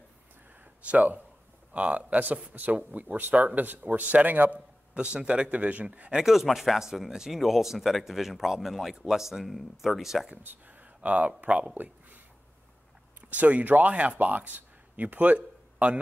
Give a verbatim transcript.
So uh, that's a, so we, we're starting to we're setting up the synthetic division, and it goes much faster than this. You can do a whole synthetic division problem in like less than thirty seconds, uh, probably. So you draw a half box, you put